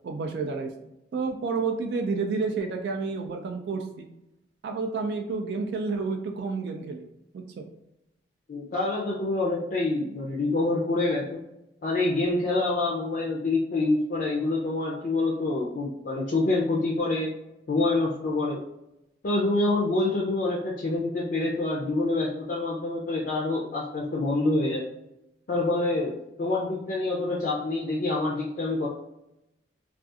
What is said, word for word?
অভ্যাস হয়ে দাঁড়াইছে। তো পরবর্তীতে ধীরে ধীরে সেটাকে আমি ওভারকাম করছি। আপাতত আমি একটু গেম খেললেও একটু কম গেম খেলি, বুঝছো। তাহলে তো তুমি অনেকটাই মানে রিকভার করে গেছো। আর এই গেম খেলা বা মোবাইল অতিরিক্ত ইউজ করা এগুলো তোমার কি বলতো খুব মানে চোখের ক্ষতি করে, সময় নষ্ট করে। তো তুমি যখন বলছো তুমি অনেকটা ছেড়ে দিতে পেরেছো, আর জীবনে ব্যস্ততার মাধ্যমে তো এটা আরো আস্তে আস্তে বন্ধ হয়ে যাবে। তার ফলে তোমার দিকটা নিয়ে অতটা চাপ নেই, দেখি আমার দিকটা আমি